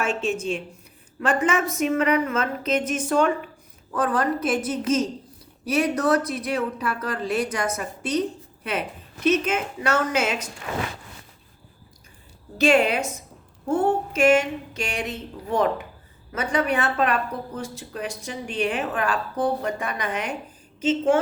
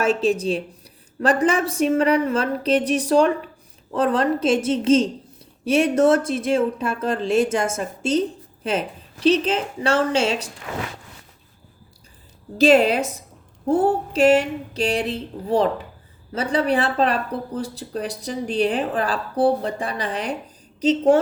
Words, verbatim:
Five के जी है, मतलब सिमरन वन के जी सॉल्ट और वन के जी घी, ये दो चीज़ें उठाकर ले जा सकती है। ठीक है। Now next, guess who can carry what, मतलब यहाँ पर आपको कुछ क्वेश्चन दिए हैं और आपको बताना है कि कौन